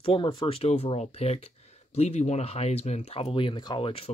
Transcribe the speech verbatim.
former first overall pick. I believe he won a Heisman probably in the college football